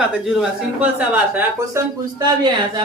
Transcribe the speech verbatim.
simple सा बात है, क्वेश्चन पूछता भी है